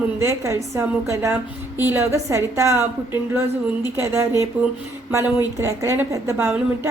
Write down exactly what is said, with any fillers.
ముందే కలిసాము కదా, ఈలోగా సరిత పుట్టినరోజు ఉంది కదా రేపు, మనం ఇక్కడ ఎక్కడైనా పెద్ద భవనం ఉంటే